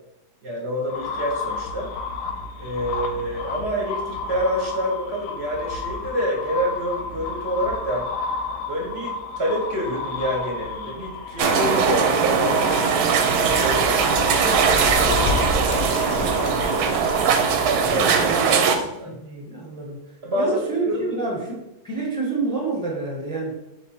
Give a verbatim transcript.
Yani orada bir ihtiyaç sonuçta. Ee, ama elektrikli araçlar bakalım yani şeyde de genel görüntü olarak da böyle bir talep görüyor dünya genelinde. Bir bazı söylüyorum abi şu pile çözüm bulamadılar herhalde yani